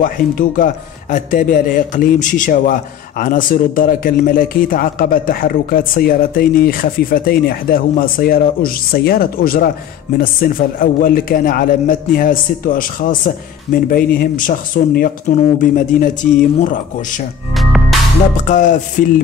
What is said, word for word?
وحمتوكا التابع لإقليم شيشاوا. عناصر الدرك الملكي تعقبت تحركات سيارتين خفيفتين، إحداهما سيارة, أج... سيارة أجرة من الصنف الأول كان على متنها ست أشخاص من بينهم شخص يقطن بمدينة مراكش. نبقى في